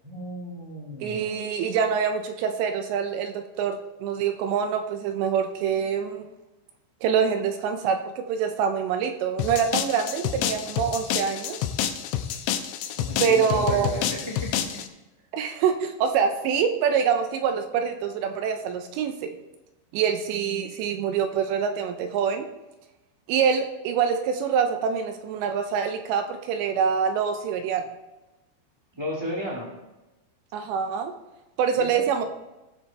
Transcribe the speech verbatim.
Y, y ya no había mucho que hacer, o sea, el, el doctor nos dijo como, no, pues es mejor que, que lo dejen descansar porque pues ya estaba muy malito. No era tan grande, tenía como once años, pero, o sea, sí, pero digamos que igual los perritos duran por ahí hasta los quince. Y él sí, sí murió pues relativamente joven. Y él, igual es que su raza también es como una raza delicada porque él era lobo siberiano. ¿Lobo siberiano? Ajá. Por eso le decíamos,